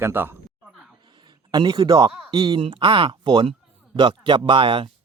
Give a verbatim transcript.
กันต่ออันนี้คือดอกอินอ้าฝนดอกจับบาย